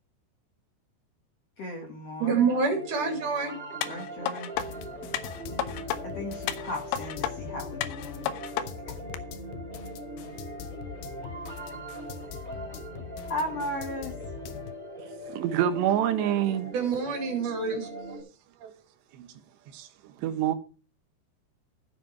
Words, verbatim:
Good morning. Good morning, Joy Joy. Joy Joy. I think she pops in to see how we're doing. Hi, Martis. Good morning. Good morning, Martis. Good morning.